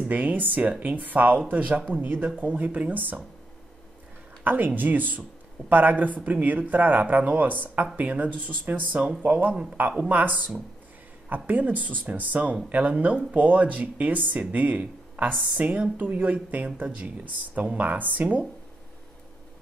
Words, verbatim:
incidência em falta já punida com repreensão. Além disso, o parágrafo primeiro trará para nós a pena de suspensão qual a, a, o máximo. A pena de suspensão ela não pode exceder a cento e oitenta dias. Então, o máximo